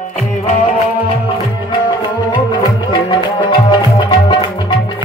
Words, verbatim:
(no speech)